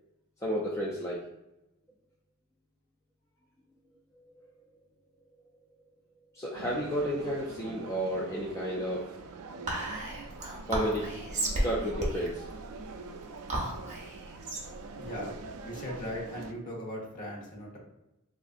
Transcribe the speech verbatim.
Some of the friends like, so have you got any kind of scene or any kind of comedy Always talk with your friends? always. Yeah, you said right, and you talk about friends, you know,